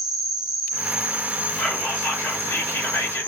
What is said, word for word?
Where was I? I was thinking of making